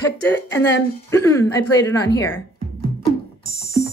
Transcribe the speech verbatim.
picked it and then I played it on here.